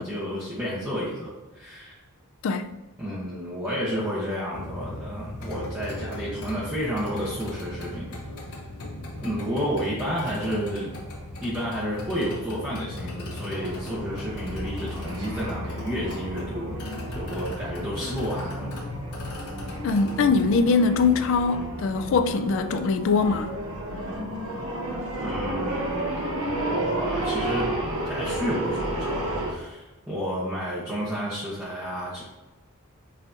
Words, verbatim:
就随便做一做。对。嗯，我也是会这样做的。我在家里囤了非常多的速食食品。嗯，不过我一般还是，一般还是会有做饭的心思，所以速食食品就一直囤积在那里，越积越多，就我感觉都吃不完了。嗯，那你们那边的中超的货品的种类多吗？我其实不太去过中超，我买中餐食材啊，